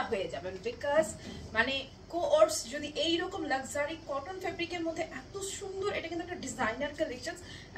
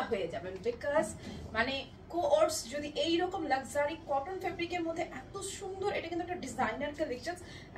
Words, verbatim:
হয়ে যাবেন, বিকজ মানে কোঅর্স যদি এইরকম লাক্সারি কটন ফেব্রিকের মধ্যে এত সুন্দর, এটা কিন্তু একটা ডিজাইনার কালেকশন।